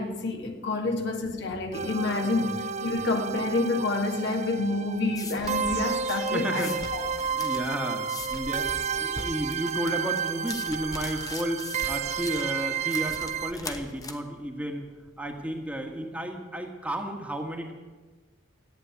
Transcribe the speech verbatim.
See, college versus reality. Imagine you're comparing the college life with movies and we are stuck in high school. Yeah, there, you you told about movies. In my whole uh, three, uh, three years of college, I did not even. I think uh, I I count how many